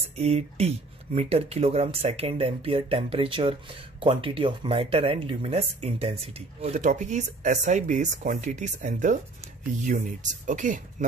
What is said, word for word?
A T, meter kilogram second ampere, temperature, quantity of matter and luminous intensity. So the topic is S I base quantities and the units. Okay. Now